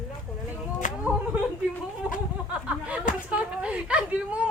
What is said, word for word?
Di mo mo, di mo mo. Di mo mo.